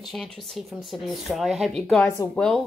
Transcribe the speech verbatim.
Enchantress here from Sydney, Australia. I hope you guys are well.